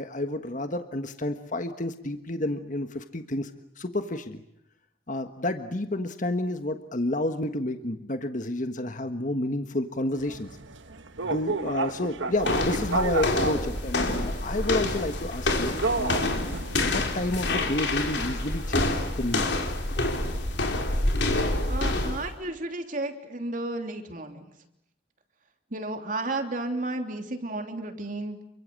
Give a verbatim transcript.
I would rather understand five things deeply than you know fifty things superficially. Uh, that deep understanding is what allows me to make better decisions and have more meaningful conversations. Do uh, so yeah, this is how I approach it, and uh, I would also like to ask you, uh, what time of the day do you usually check the news? Uh, I usually check in the late mornings. You know, I have done my basic morning routine